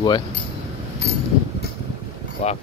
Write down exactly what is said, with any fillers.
gue. Wah.